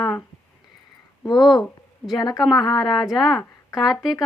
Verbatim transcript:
ఓ Janaka మహారాజా, Karthika